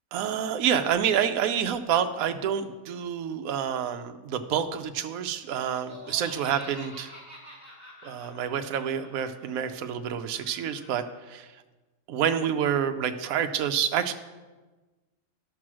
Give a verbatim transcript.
Uh, yeah, I mean, I, I help out. I don't do um, the bulk of the chores. Um, essentially, what happened, uh, my wife and I, we, we have been married for a little bit over six years, but when we were like prior to us, actually,